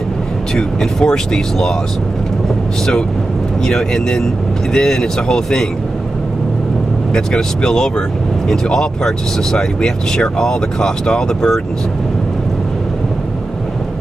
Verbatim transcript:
to enforce these laws. So, you know, and then then it's a whole thing that's going to spill over into all parts of society. We have to share all the cost, all the burdens.